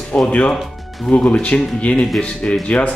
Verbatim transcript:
Audio Google için yeni bir cihaz.